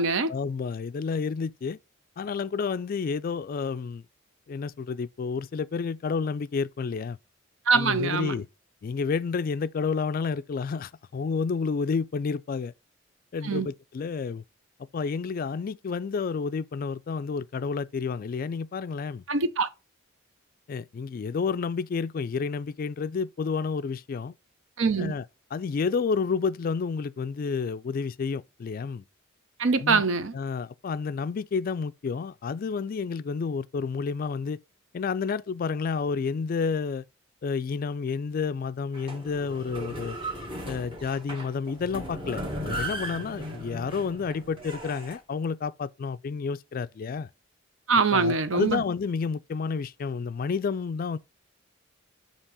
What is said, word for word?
ங்க. ஆமா. இதெல்லாம் இருந்துச்சு. ஆனாலும் கூட வந்து ஏதோ அம் என்ன சொல்றது? இப்போ ஒரு சில பேருக்கு கடவுள் நம்பிக்கை இருக்கும் இல்லையா? அந்த ஆமாங்க, மாதிரி ஆமா. நீங்க வேண்டுறது எந்த கடவுளா வேணாலும் இருக்கலாம். அவங்க வந்து உங்களுக்கு உதவி பண்ணியிருப்பாங்க. என்ற ம். பட்சத்தில, அப்ப எங்களுக்கு அன்னைக்கு வந்து அவரு உதவி பண்ணவர் தான் வந்து ஒரு கடவுளா தெரிவாங்க இல்லையா? நீங்க பாருங்களேன். கண்டிப்பா. அ இங்க ஏதோ ஒரு நம்பிக்கை இருக்கும். இறை நம்பிக்கைன்றது பொதுவான ஒரு விஷயம். அ ம். அது ஏதோ ஒரு ரூபத்தில வந்து உங்களுக்கு வந்து உதவி செய்யும் இல்லையா? அந் கண்டிப்பாங்க. அ அப்ப அந்த நம்பிக்கை தான் முக்கியம். அது வந்து எங்களுக்கு வந்து ஒருத்தர் மூலியமா வந்து ஏன்னா அந்த நேரத்தில பாருங்களேன், அவர் எந்த அ இனம், எந்த மதம், எந்த ஒரு ஒரு அ ஜாதி, மதம் இதெல்லாம் பார்க்கல. அவர் என்ன பண்ணாருன்னா, யாரோ வந்து அடிபட்டு இருக்கிறாங்க. அவங்கள காப்பாத்தணும் அப்படின்னு யோசிக்கிறார் இல்லையா? அப்ப ஆமாங்க. ரொம்ப அதுதான் வந்து மிக முக்கியமான விஷயம். இந்த மனிதம் தான்